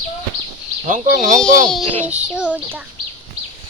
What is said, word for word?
Hong Kong, Hong Kong. Sudah.